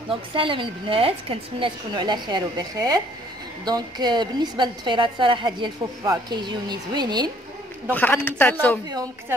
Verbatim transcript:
دونك سلام البنات، كنتمنى تكونوا على خير وبخير. دونك بالنسبه للضفيرات صراحه ديال فوفا كيجيوني زوينين، دونك غنتهلاو فيهم كثر